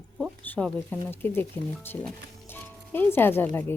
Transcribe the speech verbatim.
সব এখানে কি দেখে নিচ্ছিলাম। এই যা যা লাগে